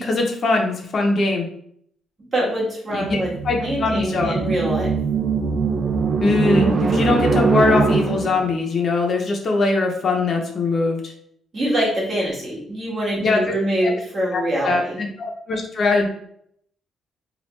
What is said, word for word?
'Cause it's fun, it's a fun game. But what's You wrong get with to fight the zombie planting in zone. real life? Mm, if you don't get to ward off evil zombies, you know, there's just a layer of fun that's removed. You like the fantasy. You want it to Yeah, be there's removed from reality.